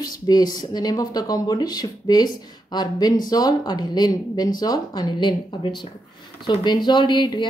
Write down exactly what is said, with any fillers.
base. The name of the compound is shift base or benzol aniline. Benzol aniline. So benzaldehyde reaction